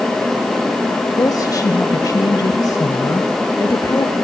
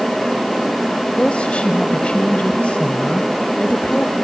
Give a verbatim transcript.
First she had the change of the star, or the correct